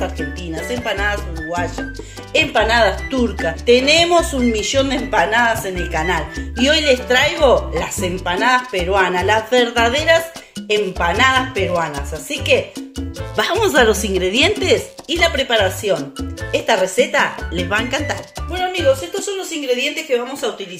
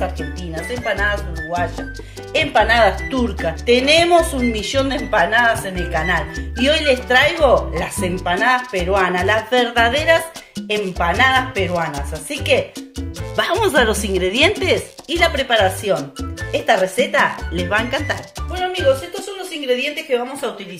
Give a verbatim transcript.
argentinas, empanadas uruguayas, empanadas turcas. Tenemos un millón de empanadas en el canal y hoy les traigo las empanadas peruanas, las verdaderas empanadas peruanas. Así que vamos a los ingredientes y la preparación. Esta receta les va a encantar. Bueno amigos, estos son los ingredientes que vamos a utilizar.